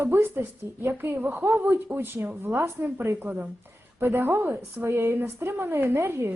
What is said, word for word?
Особистості, які виховують учнів власним прикладом. Педагоги своєю нестриманою енергією